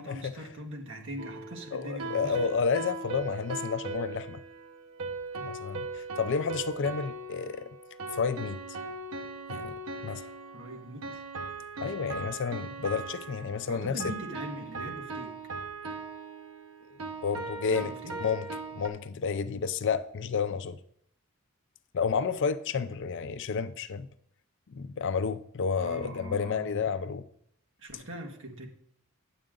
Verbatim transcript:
طب ستارت اب انت هتنجح هتكسر الدنيا والله. أه، انا عايز اعرف والله، ما هل مثلا ده عشان نوع اللحمه مثلا؟ طب ليه ما حدش فكر يعمل فرايد ميت يعني مثلا؟ فرايد ميت ايوه، يعني مثلا بدل تشيكن، يعني مثلا نفس اعتقد دي ال- تتعمل اللي هي بفتيك. برضه جامد، ممكن ممكن تبقى هي دي، بس لا مش ده اللي انا اقصده. لا، هم عملوا فرايد شامبر، يعني شريمب شريمب عملوه، اللي اه هو جمبري اه مقلي اه ده عملوه. شفتها في كنتاكي.